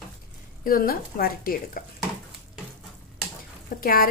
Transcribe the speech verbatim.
ഇതൊന്ന് വരട്ടിയെടുക്കാം. അപ്പോൾ ക്യാരറ്റ്